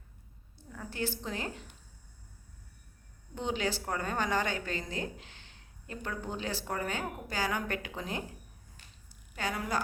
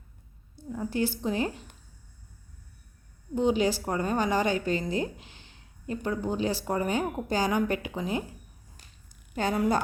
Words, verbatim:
తీసుకుని బూరెలు వేసుకోవడమే. వన్ అవర్ అయిపోయింది. ఇప్పుడు బూరెలు వేసుకోవడమే. ఒక ప్యానం పెట్టుకుని ప్యానంలో